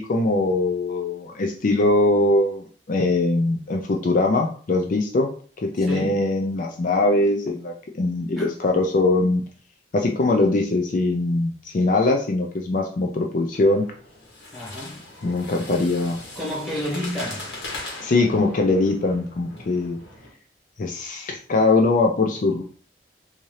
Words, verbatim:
como estilo eh, en Futurama, ¿lo has visto? Que Sí, tienen las naves en la que- en- y los carros son, así como los dices, sin, sin alas, sino que es más como propulsión. ajá. Me encantaría, Como que levitan. sí, como que le editan, como que es, cada uno va por su,